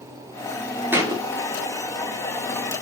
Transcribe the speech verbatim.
(no speech)